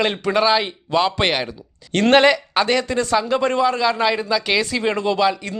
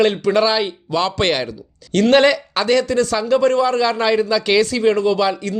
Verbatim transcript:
പിണറായി വാപ്പയായിരുന്നു. ഇന്നലെ അദ്ദേഹത്തിന് സംഘപരിവാറുകാരനായിരുന്ന K C Venugopal ഇന്ന്